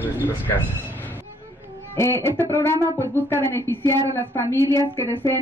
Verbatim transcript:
nuestras casas. Eh, este programa pues busca beneficiar a las familias que deseen